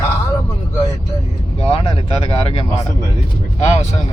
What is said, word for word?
చాలా మంది అవుతుంది ఆరోగ్యం వస్తుంది